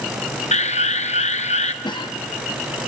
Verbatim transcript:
(no speech)